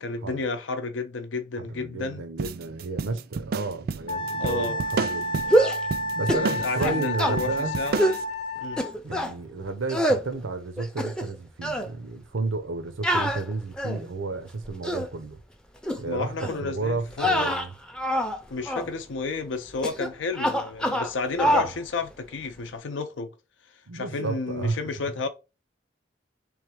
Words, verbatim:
كان اه الدنيا حر جدا جدا حر جدا جدا. جدا، هي مشتى اه يعني الجو اه حر جدا. بس انا في رايي ان قعدنا اربعة وعشرين الغردقه، ساعة. مم. يعني الغردقه مش بتعتمد على الريزورت اللي انت نازل فيه، يعني الفندق او الريزورت اللي انت نازل فيه هو اساس الموضوع كله. ما هو احنا راحتك كنا في نازلين الغرف في و... مش فاكر اسمه ايه، بس هو كان حلو يعني، بس قاعدين اربعة وعشرين ساعة في التكييف، مش عارفين نخرج، مش عارفين بالظبط اه نشم شوية هوا.